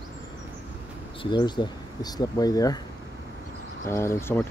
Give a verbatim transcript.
So there's the, the slipway there, and in summertime